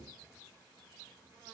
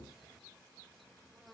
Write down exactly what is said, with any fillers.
(no speech)